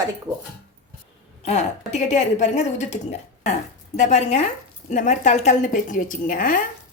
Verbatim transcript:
வதக்குவோம். ஆ கட்டி கட்டியாக இருக்குது பாருங்கள், அதை உதுத்துக்குங்க. ஆ இந்த பாருங்கள், இந்த மாதிரி தலை தலைன்னு பேசி வச்சுக்கோங்க.